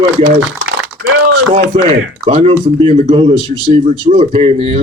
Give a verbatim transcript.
What, guys? Small thing. I know from being the goalless receiver, it's really a pain in the ass.